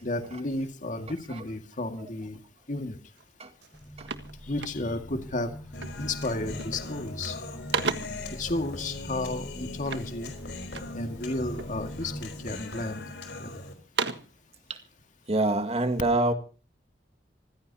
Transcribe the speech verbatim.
that live uh, differently from the unit, which uh, could have inspired the stories. It shows how mythology and real uh, history can blend together. Yeah, and uh,